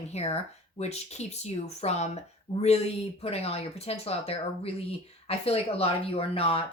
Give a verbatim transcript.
here, which keeps you from really putting all your potential out there, or really, I feel like a lot of you are not